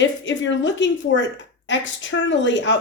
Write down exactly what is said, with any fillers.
if, if you're looking for it externally out